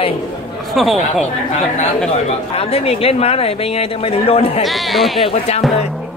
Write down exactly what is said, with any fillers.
โอ้โหถามเทคนิคเล่นม้าหน่อยเป็นไงทำไมถึงโดนแหกโดนแหกประจำเลย